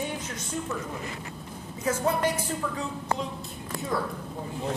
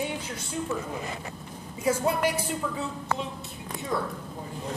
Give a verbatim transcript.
change your super glue. Because what makes super glue cure?